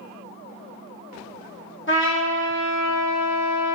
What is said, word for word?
(no speech)